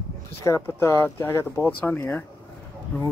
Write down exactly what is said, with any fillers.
Just gotta put the, I got the bolts on here.